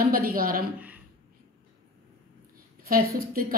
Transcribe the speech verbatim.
Silappatikaram fifth